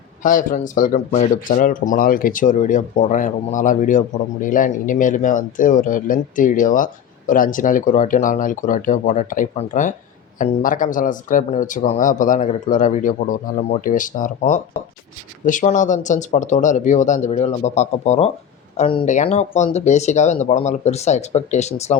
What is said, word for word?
Hi friends, welcome to my YouTube channel. ரொம்ப நாள் கழிச்சு ஒரு வீடியோ போடுறேன். ரொம்ப நாளாக வீடியோ போட முடியல. இனிமேலுமே வந்து ஒரு லென்த் வீடியோவாக ஒரு அஞ்சு நாளைக்கு ஒரு வாட்டியோ நாலு நாளைக்கு ஒரு வாட்டியோ போட ட்ரை பண்ணுறேன். அண்ட் மறக்காம சேனல் சப்ஸ்கிரைப் பண்ணி வச்சுக்கோங்க. அப்போ தான் எனக்கு ரெகுலராக வீடியோ போட ஒரு நல்ல மோட்டிவேஷனாக இருக்கும். விஸ்வநாதன் சன்ஸ் படத்தோட ரிவ்யூவை தான் இந்த வீடியோவில் நம்ம பார்க்க போகிறோம். அண்ட் எனக்கு வந்து பேசிக்காகவே இந்த படம் மேலே பெருசாக எக்ஸ்பெக்டேஷன்ஸ்லாம்